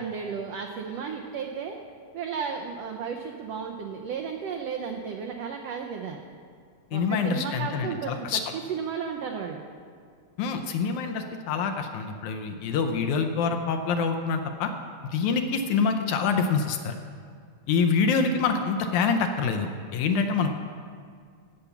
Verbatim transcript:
రెండేళ్ళు ఆ cinema hit అయితే వీళ్ళ భవిష్యత్తు బాగుంటుంది, లేదంటే లేదంతే. వీళ్ళకి అలా కాదు కదా. సినిమా ఇండస్ట్రీ అంతేనండి, చాలా కష్టం. ప్రతి సినిమాలో ఉంటారు వాళ్ళు. హ్మ్. సినిమా ఇండస్ట్రీ చాలా కష్టం. ఇప్పుడు ఏదో వీడియోల ద్వారా పాపులర్ అవుతున్నారు తప్ప, దీనికి సినిమాకి చాలా డిఫరెన్స్ ఇస్తారు. ఈ వీడియోలకి మనకు అంత టాలెంట్ అక్కర్లేదు. ఏంటంటే మనం